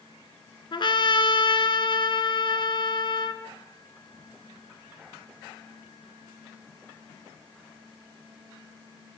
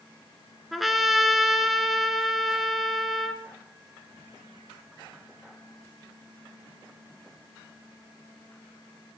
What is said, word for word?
(no speech)